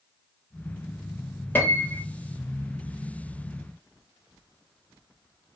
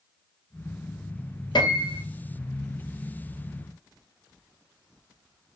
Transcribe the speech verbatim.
(no speech)